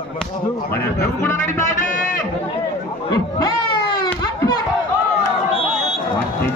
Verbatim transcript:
கூட நடித்தாரு.